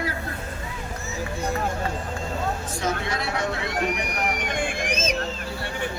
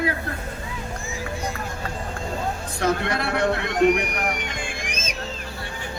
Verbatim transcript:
सातव्या